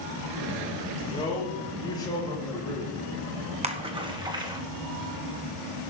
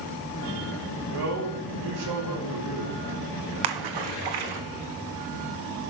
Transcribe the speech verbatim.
No, you show them the route.